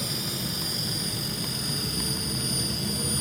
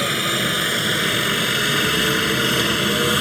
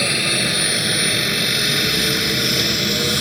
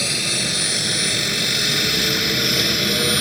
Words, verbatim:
(no speech)